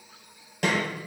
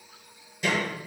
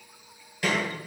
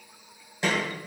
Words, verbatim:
(no speech)